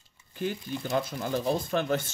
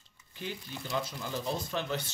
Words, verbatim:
die gerade schon alle rausfallen, weil ich